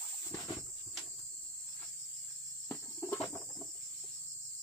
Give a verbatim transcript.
(no speech)